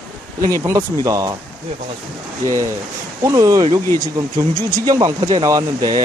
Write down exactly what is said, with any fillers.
회장님 반갑습니다. 네, 반갑습니다. 예, 오늘 여기 지금 경주 직영방파제에 나왔는데